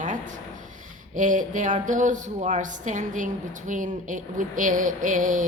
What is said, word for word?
that. Uh, there are those who are standing between uh, with a, a